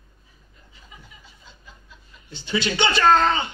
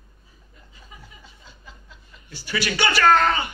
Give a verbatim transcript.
It's twitching. Gotcha!